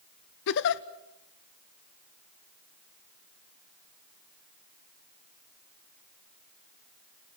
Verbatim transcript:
(no speech)